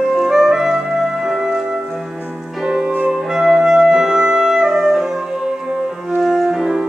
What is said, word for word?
(no speech)